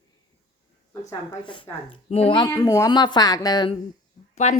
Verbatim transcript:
มันสั่งไปจัดการหมูหมูเอามาฝากเลยปั้น